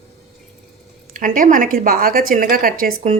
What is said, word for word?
అంటే మనకి బాగా చిన్నగా కట్ చేసుకుంటే